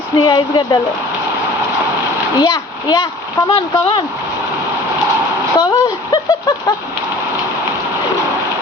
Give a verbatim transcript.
నీ ఐస్ గడ్డలు. Yeah yeah come on కమాన్ కమాన్